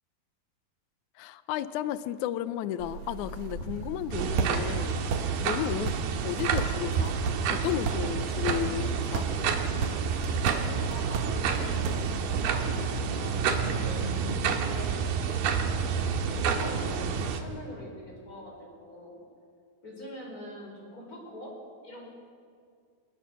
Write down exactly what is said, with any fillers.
아, 있잖아. 진짜 오랜만이다. 아, 나 근데 궁금한 게 있는데, 너는 옷 어디서 주로 사? 어떤 옷을 주로 사? 어, 판매물이 되게 좋아가지고 요즘에는 좀 고프코어 이런